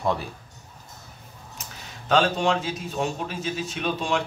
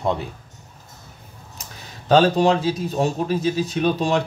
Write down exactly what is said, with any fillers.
হবে। তাহলে তোমার যেটি অঙ্কটি যেটি ছিল তোমার